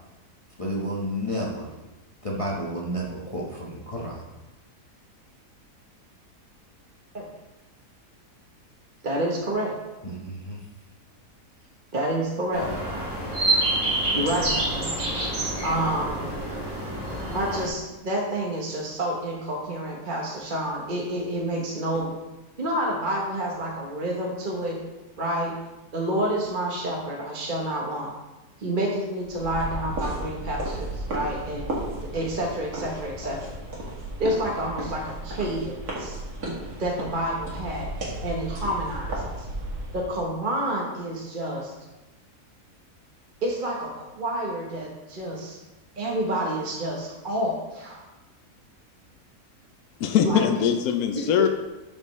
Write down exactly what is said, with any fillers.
but it will never, the Bible will never quote from the Quran. That is correct. Mm-hmm. That is correct. You're right. Um, I just, that thing is just so incoherent, Pastor Sean. It, it, it makes no, you know how the Bible has like a rhythm to it, right? The Lord is my shepherd, I shall not want. He maketh me to lie down by green pastures, right? And et cetera, et cetera, et cetera. There's like almost like a cadence that the Bible had, and it harmonizes. The Quran is just, it's like a choir that just, everybody is just off. Like, did some insert?